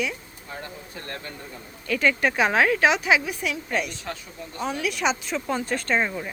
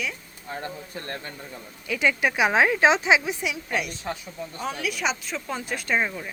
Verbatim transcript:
আর হচ্ছে lavender colour, এটা একটা কালার, এটাও থাকবে সেম প্রাইস অনলি সাতশো পঞ্চাশ টাকা করে।